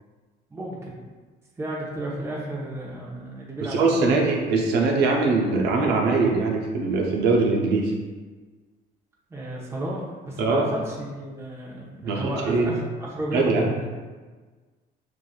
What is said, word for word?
ممكن، بس دي حاجة بتبقى في الآخر آه، اللي بس بيلعب هو السنة كورة. دي السنة دي عامل عامل عمايل يعني في ال- في الدوري الإنجليزي. آه، صلاح بس ما اه، خدش ال- ما يعني هو خدش آخ- ايه. آخ- آخره لا جاب لا، جون.